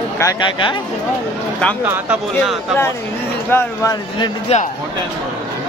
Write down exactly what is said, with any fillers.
काय काय काय थांब आता बोल ना आता